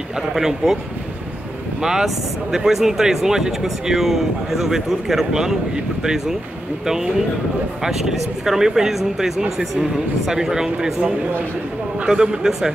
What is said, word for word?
Atrapalhou um pouco, mas depois no três um a gente conseguiu resolver tudo, que era o plano, ir pro três um. Então acho que eles ficaram meio perdidos no três um, não sei se uhum. sabem jogar no três um, então deu, deu certo.